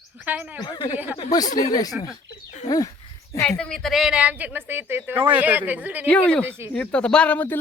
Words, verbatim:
काय नाही बसली बसली रेस काय तुम्ही तर ये नाही आमच्या नसतं येत येत बारामतीला